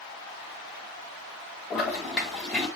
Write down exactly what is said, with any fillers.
(no speech)